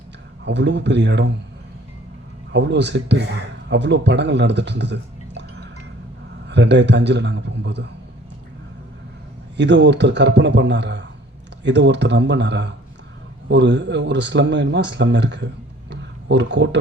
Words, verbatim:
அவ்வளோ பெரிய இடம், அவ்வளோ செட்டு, அவ்வளோ படங்கள் நடந்துகிட்டு இருந்தது. ரெண்டாயிரத்தி அஞ்சில் நாங்கள் போகும்போது இதை ஒருத்தர் கற்பனை பண்ணாரா, இதை ஒருத்தர் நம்பினாரா? ஒரு ஒரு ஸ்லம் வேணுமா, ஸ்லம் இருக்குது. ஒரு கோட்டை